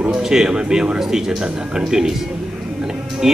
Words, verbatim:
group છે અમે બે વર્ષથી જતા હતા કન્ટિન્યુઅસ અને